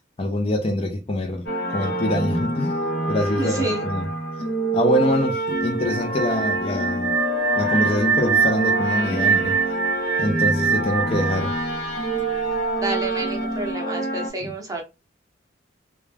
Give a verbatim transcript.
Algún día tendré que comer, comer piraña. Gracias a la Sí. comida. Ah, bueno, mano, interesante la, la, la conversación, pero justo hablando de comida me dio hambre. Entonces te tengo que dejar. Dale, no hay ningún problema. Después seguimos hablando.